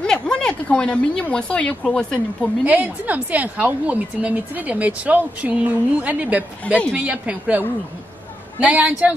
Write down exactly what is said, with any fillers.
me one e keka wena menyi mo so ye kro wo se nimpo minu eh nti na me se how wo miti na miti de me kire o twinmu ene be betwen ye pen kra wu na ya nche